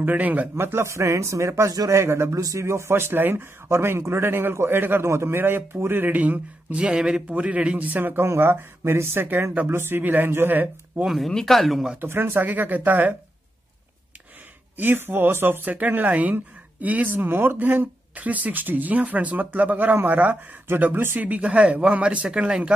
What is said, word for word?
Included angle, मतलब friends मेरे पास जो रहेगा W C B of first line और मैं इंक्लूडेड एंगल को ऐड कर दूंगा तो मेरा ये पूरी रीडिंग, जी हाँ, मेरी पूरी रीडिंग जिसे मैं कहूंगा मेरी second W C B line जो है वो मैं निकाल लूंगा। तो फ्रेंड्स आगे क्या कहता है, if was of second line is more than three sixty. जी हाँ फ्रेंड्स, मतलब अगर हमारा जो डब्ल्यू सी बी का है वह हमारी सेकेंड लाइन का